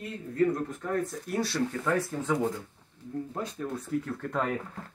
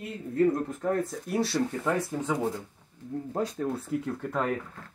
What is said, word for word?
І він випускається іншим китайським заводом. Бачите, ось скільки в Китаї